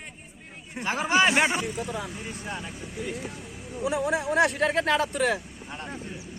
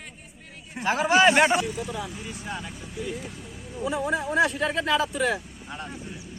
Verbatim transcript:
সাগর ভাই ব্যাট কত রান? তিরিশ রান একশো তিরিশ। ওনা ওনা ওনা আশি টার্গেট না আটাত্তর